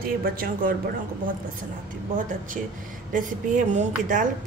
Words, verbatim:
तो ये बच्चों को और बड़ों को बहुत पसंद आती है। बहुत अच्छी रेसिपी है मूंग की दाल